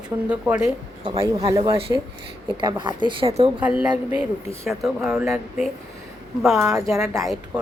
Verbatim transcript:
পছন্দ করে, সবাই ভালোবাসে। এটা ভাতের সাথেও ভালো লাগবে, রুটির সাথেও ভালো লাগবে, বা যারা ডায়েট